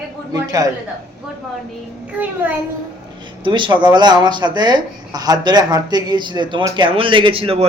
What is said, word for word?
মিঠাই good morning good morning. তুমি সকালবেলা আমার সাথে হাত ধরে হাঁটতে গিয়েছিলে, তোমার কেমন লেগেছিল?